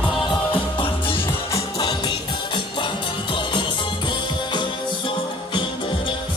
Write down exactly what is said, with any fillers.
(no speech)